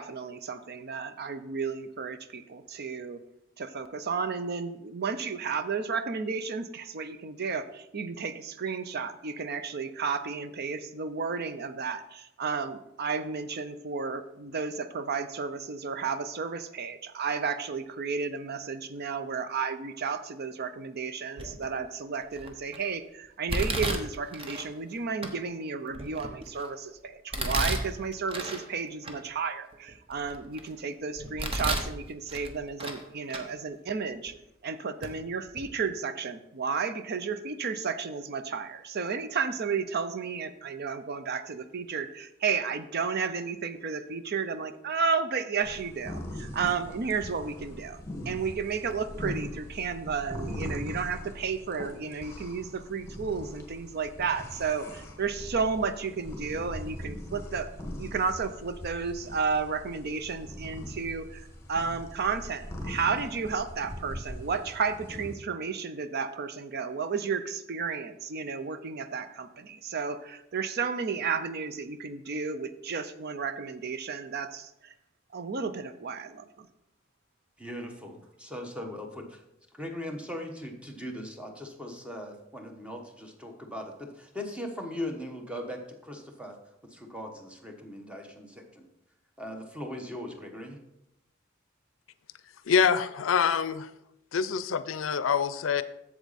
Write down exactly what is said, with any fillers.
definitely something that I really encourage people to to focus on. And then once you have those recommendations, guess what you can do? You can take a screenshot. You can actually copy and paste the wording of that. Um, I've mentioned for those that provide services or have a service page, I've actually created a message now where I reach out to those recommendations that I've selected and say, hey, I know you gave me this recommendation. Would you mind giving me a review on my services page? Why? Because my services page is much higher. Um, you can take those screenshots and you can save them as an, you know, as an image and put them in your featured section. Why? Because your featured section is much higher. So anytime somebody tells me, and I know I'm going back to the featured, hey, I don't have anything for the featured, I'm like, oh, but yes, you do. Um, and here's what we can do. And we can make it look pretty through Canva. And, you know, you don't have to pay for it. You know, you can use the free tools and things like that. So there's so much you can do, and you can flip the, you can also flip those uh, recommendations into Um, content. How did you help that person? What type of transformation did that person go? What was your experience, you know, working at that company? So there's so many avenues that you can do with just one recommendation. That's a little bit of why I love Hunt. Beautiful. So, so well put. Gregory, I'm sorry to, to do this. I just was uh, wanted Mel to just talk about it. But let's hear from you, and then we'll go back to Christopher with regards to this recommendation section. Uh, the floor is yours, Gregory. Yeah, um, this is something that I will say